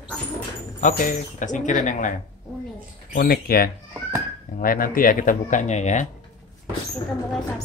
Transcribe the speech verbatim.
Oke, kita singkirin yang lain. Unik. Unik ya. Yang lain nanti ya kita bukanya ya. Kita mulai